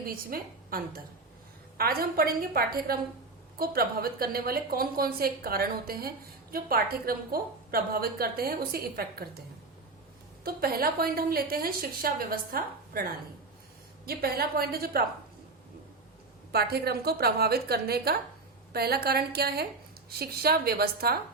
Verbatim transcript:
बीच में अंतर। आज हम पढ़ेंगे पाठ्यक्रम को प्रभावित करने वाले कौन कौन से कारण होते हैं जो पाठ्यक्रम को प्रभावित करते हैं, उसे इफेक्ट करते हैं। तो पहला पॉइंट हम लेते हैं शिक्षा व्यवस्था प्रणाली। ये पहला पॉइंट है जो पाठ्यक्रम को प्रभावित करने का पहला कारण क्या है, शिक्षा व्यवस्था